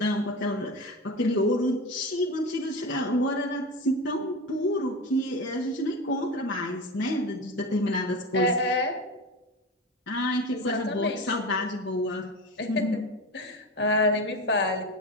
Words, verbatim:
com aquela com aquele ouro antigo, antigo, chega agora era, assim, tão puro que a gente não encontra mais, né, de de determinadas coisas. É, Ai, que coisa boa, que exatamente. saudade boa. Ah, nem me fale.